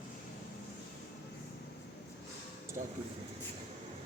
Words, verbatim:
Stop.